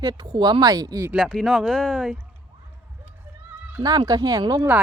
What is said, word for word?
เฮ็ดขัวใหม่อีกแหละพี่น้องเอ้ยน้ำกระแห้งลงหลาย